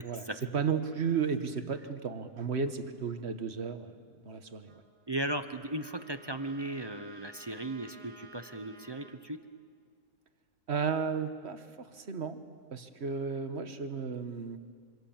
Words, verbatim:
Voilà, Ça c'est pas non plus et puis c'est pas tout le temps. En moyenne, c'est plutôt une à deux heures, heu, dans la soirée, ouais. Et alors, t une fois que tu as terminé, heu, la série, est-ce que tu passes à une autre série tout de suite? Heu, pas forcément, parce que moi je me, mmh